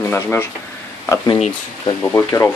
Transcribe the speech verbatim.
Нажмешь отменить как бы блокировку.